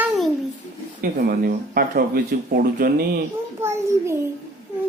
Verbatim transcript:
କେତେ ମାନିବ ପାଠ କିଛି ପଢୁଛନି